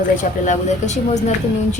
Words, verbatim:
मोजायची आपल्याला अगोदर. कशी मोजणार तुम्ही उंची?